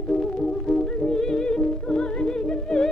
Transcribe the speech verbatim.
(no speech)